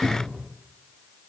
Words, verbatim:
(no speech)